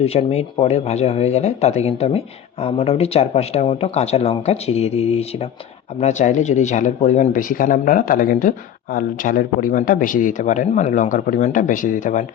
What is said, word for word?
দু চার মিনিট পরে ভাজা হয়ে গেলে তাতে কিন্তু আমি মোটামুটি চার পাঁচটা মতো কাঁচা লঙ্কা ছিঁড়িয়ে দিয়ে দিয়েছিলাম। আপনারা চাইলে যদি ঝালের পরিমাণ বেশি খান আপনারা তাহলে কিন্তু ঝালের পরিমাণটা বেশি দিতে পারেন, মানে লঙ্কার পরিমাণটা বেশি দিতে পারেন।